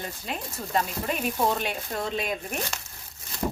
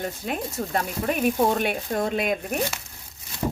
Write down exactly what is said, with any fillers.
వచ్చినాయి చూద్దాం ఇప్పుడు. ఇవి ఫోర్ లే ఫోర్ లేయర్ది.